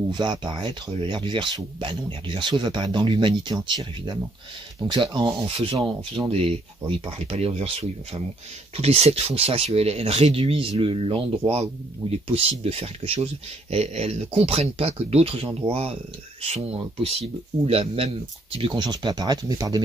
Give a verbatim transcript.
où va apparaître l'ère du Verseau. Ben non, l'ère du Verseau va apparaître dans l'humanité entière, évidemment. Donc ça, en, en faisant, en faisant des, bon, il parlait pas de l'ère du Verseau. Enfin bon, toutes les sectes font ça. Si elles, elles réduisent le, l'endroit où, où il est possible de faire quelque chose. Elles, elles ne comprennent pas que d'autres endroits sont possibles où la même type de conscience peut apparaître, mais par des